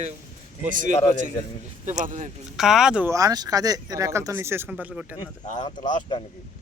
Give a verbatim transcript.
కాదు ఆనెస్ట్ అదే రెక్కలతో తీసేసుకొని బట్టలు కొట్టాను లాస్ట్ దానికి